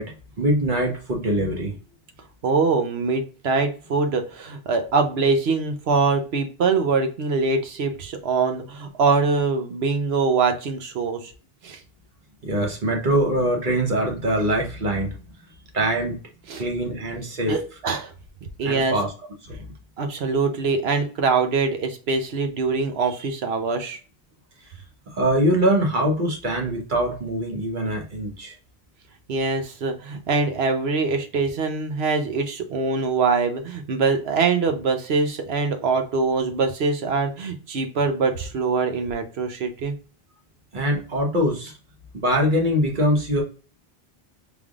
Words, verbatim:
Midnight food delivery. Oh, midnight food, uh, a blessing for people working late shifts on or uh, being uh, watching shows. Yes, metro uh, trains are the lifeline. Timed, clean, and safe, and Yes, fast also. absolutely, and crowded, especially during office hours. Uh, you learn how to stand without moving even an inch. Yes, and every station has its own vibe. But and buses and autos, buses are cheaper but slower in metro city. And autos, bargaining becomes your